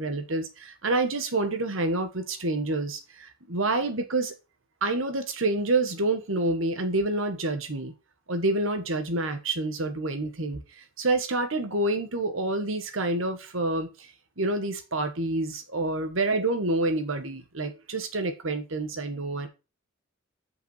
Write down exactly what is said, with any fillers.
relatives, and I just wanted to hang out with strangers. Why? Because I know that strangers don't know me and they will not judge me, or they will not judge my actions or do anything. So I started going to all these kind of uh, you know these parties, or where I don't know anybody, like just an acquaintance I know. And